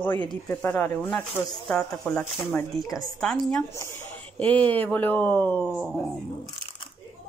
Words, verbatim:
Voglia di preparare una crostata con la crema di castagna e volevo